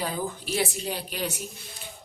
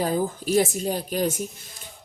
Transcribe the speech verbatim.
ਆਇਓ ਇਹ ਅਸੀਂ ਲੈ ਕੇ ਆਏ ਸੀ